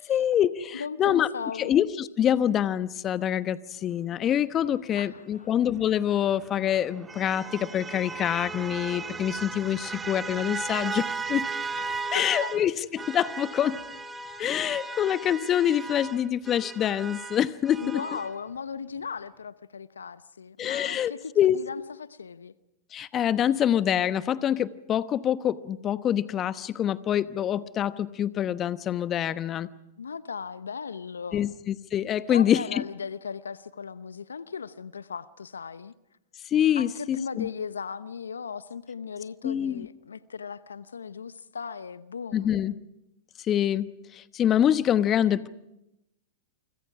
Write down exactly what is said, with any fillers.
Sì, non no, ma perché pensavo. io stu studiavo danza da ragazzina e ricordo che, mhmm, quando volevo fare, mhmm, pratica per caricarmi, perché mi sentivo insicura prima del saggio, mi riscaldavo con con le canzoni di Flash di di Flashdance. Wow, è un modo originale però per caricarsi. Che tipo Sì, di sì. danza facevi? Era danza moderna, ho fatto anche poco, poco poco di classico, ma poi ho optato più per la danza moderna. Ma dai, Sì, bello. sì, sì, e Però quindi bella l'idea di caricarsi con la musica. Anch'io l'ho sempre fatto, sai? Sì, Anche sì, prima sì. degli esami io ho sempre il mio rito Sì. di mettere la canzone giusta e boom. Mh-mh. Sì. Sì, ma musica è un grande p